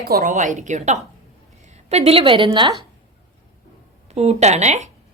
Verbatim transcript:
കുറവായിരിക്കും കേട്ടോ. അപ്പം ഇതിൽ വരുന്ന ഫ്രൂട്ടാണേ